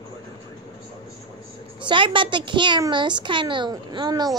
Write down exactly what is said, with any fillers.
Sorry about the camera. It's kind of, I don't know.